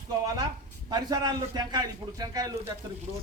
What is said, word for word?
పరిసరాల్లో టెంకాయలు ఇప్పుడు టెంకాయలు తెస్తారు ఇప్పుడు